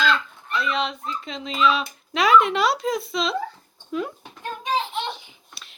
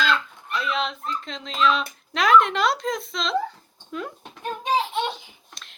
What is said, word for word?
Ayaz yıkanıyor. Nerede? Ne yapıyorsun? Hı?